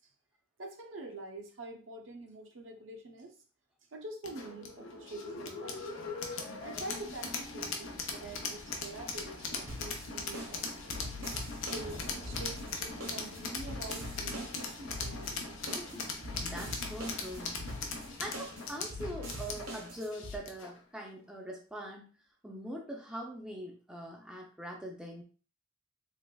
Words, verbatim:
That's when I realize how important emotional regulation is, not just for me, but for stable life. I try to practice daily, but I used to get up days and feel serious energy. So each day teaches me something new about That's so true. I have also uh, observed that a kind uh, respond more to how we uh, act rather than